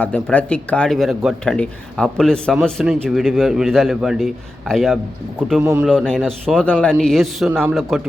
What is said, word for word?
అర్థం ప్రతి కాడి విరగొట్టండి, అప్పుల సమస్య నుంచి విడి విడుదల ఇవ్వండి అయ్యా. కుటుంబంలోనైనా శోధనలన్నీ యేసు నామములో కొట్టి